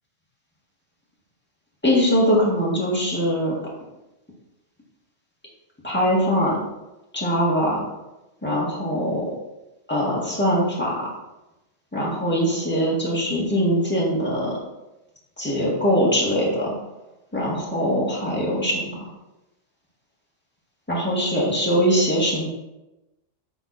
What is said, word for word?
必修的可能就是 Python、Java，然后呃算法，然后一些就是硬件的结构之类的，然后还有什么？然后选修一些什么？